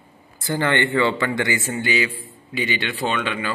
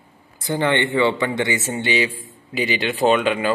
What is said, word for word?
So now if you open the recently deleted folder now,